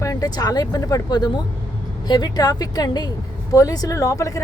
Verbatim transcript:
చెప్పాలంటే చాలా ఇబ్బంది పడిపోదాము. హెవీ ట్రాఫిక్ అండి. పోలీసులు లోపలికి